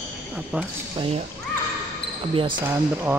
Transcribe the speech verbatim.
apa kayak kebiasaan berolahraga